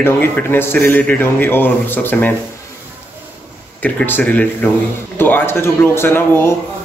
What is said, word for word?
होंगी, फिटनेस से रिलेटेड होंगी और सबसे मेन क्रिकेट से रिलेटेड होंगी। तो आज का जो ब्लॉग्स है ना वो